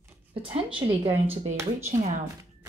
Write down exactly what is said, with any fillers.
potentially going to be reaching out